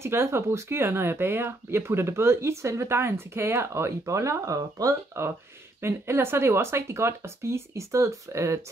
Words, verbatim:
Jeg er glad for at bruge skyer, når jeg bager. Jeg putter det både i selve dejen til kager og i boller og brød. Og... Men ellers så er det jo også rigtig godt at spise i stedet øh,